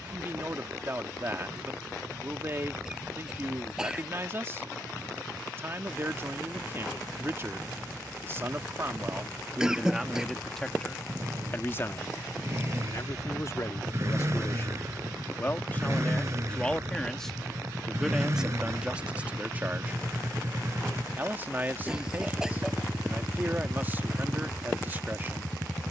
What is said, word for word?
Maybe no doubt of that, but will they think you recognize us? At the time of their joining the camp, Richard, the son of Cromwell, who had been nominated protector, had resigned, and everything was ready for restoration. Well, Challoner, to all appearance, the good aunts have done justice to their charge. Alice and I have seen patients, and I fear I must surrender at discretion.